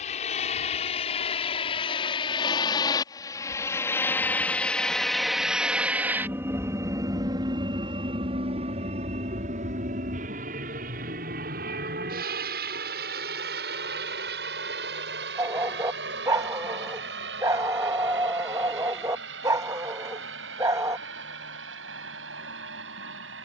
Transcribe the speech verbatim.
(no speech)